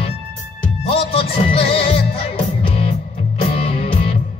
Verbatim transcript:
motocicleta,